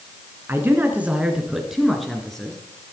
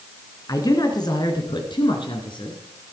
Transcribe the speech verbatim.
I do not desire to put too much emphasis